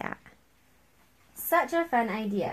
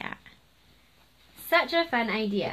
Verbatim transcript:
at. Such a fun idea.